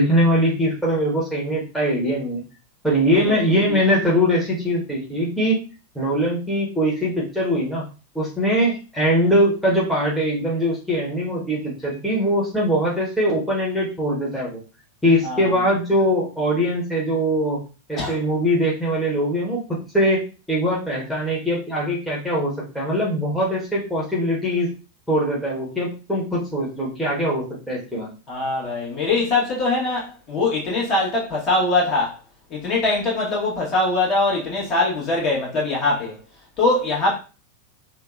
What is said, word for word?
लिखने वाली चीज का तो मेरे को सही में इतना आइडिया नहीं है। पर ये मैं ये मैंने जरूर ऐसी चीज देखी है कि नोलन की कोई सी पिक्चर हुई ना, उसने एंड का जो पार्ट है एकदम, जो उसकी एंडिंग होती है पिक्चर की, वो उसने बहुत ऐसे ओपन एंडेड छोड़ देता है वो, कि इसके हाँ बाद जो ऑडियंस है, जो ऐसे मूवी देखने वाले लोग हैं, वो खुद से एक बार पहचाने कि अब आगे क्या क्या हो सकता है। मतलब बहुत ऐसे पॉसिबिलिटीज छोड़ देता है वो, कि अब तुम खुद सोच लो क्या क्या हो सकता है इसके बाद। हाँ भाई, मेरे हिसाब से तो है ना, वो इतने साल तक फंसा हुआ था, इतने टाइम तक मतलब वो फंसा हुआ था और इतने साल गुजर गए मतलब यहाँ पे, तो यहाँ